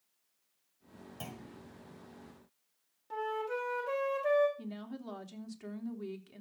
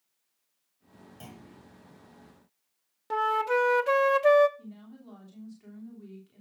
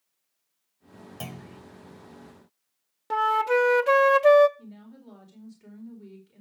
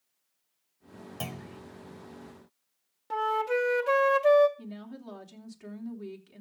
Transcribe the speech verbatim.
He now had lodgings during the week in